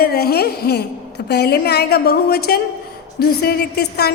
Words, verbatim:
रहे हैं। तो पहले में आएगा बहुवचन, दूसरे रिक्त स्थान